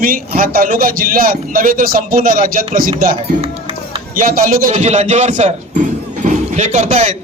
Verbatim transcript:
हा तालुका जिल्ह्यात नव्हे तर संपूर्ण राज्यात प्रसिद्ध आहे। या तालुक्याचे लांजेवार सर हे करतायत